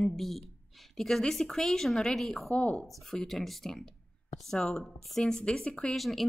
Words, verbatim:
b, because this equation already holds for you to understand. So since this equation in